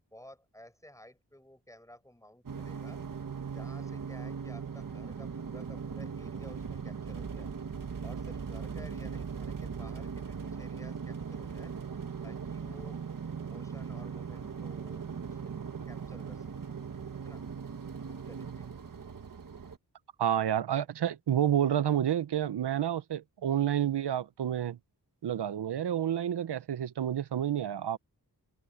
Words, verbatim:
बहुत ऐसे हाइट पे वो कैमरा को माउंट करेगा जहाँ से क्या है कि आपका घर का पूरा का पूरा एरिया उसमें कैप्चर हो जाए, और सिर्फ घर का एरिया नहीं, घर के बाहर के भी कुछ एरिया कैप्चर हो जाए, ताकि वो मोशन और मोमेंट को कैप्चर कर सके, है ना। चलिए। हाँ यार, अ- अच्छा वो बोल रहा था मुझे कि मैं ना उसे ऑनलाइन भी आप तुम्हें लगा दूंगा यार। ऑनलाइन का कैसे सिस्टम मुझे समझ नहीं आया। आप